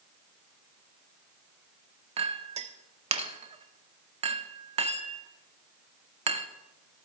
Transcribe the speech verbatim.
(no speech)